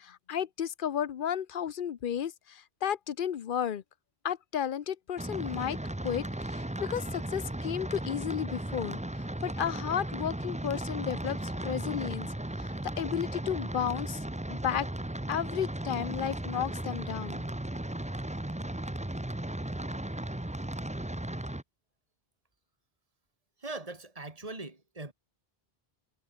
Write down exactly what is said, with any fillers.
I discovered one thousand ways that didn't work. A talented person might quit because success came too easily before, but a hard-working person develops resilience, the ability to bounce back every time life knocks them down. Yeah, that's actually a